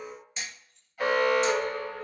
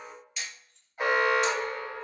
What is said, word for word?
(no speech)